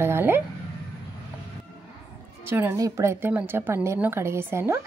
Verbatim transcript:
కడగాలి. చూడండి ఇప్పుడైతే మంచిగా పన్నీర్ను కడిగేసాను.